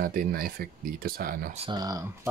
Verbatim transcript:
natin na effect dito sa ano sa